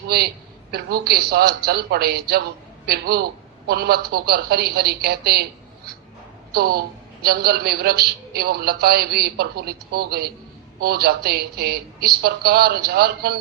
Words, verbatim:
हुए प्रभु के साथ चल पड़े। जब प्रभु उन्मत्त होकर हरि हरि कहते तो जंगल में वृक्ष एवं लताएं भी प्रफुल्लित हो गए हो जाते थे। इस प्रकार झारखंड